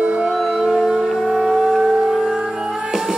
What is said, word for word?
(no speech)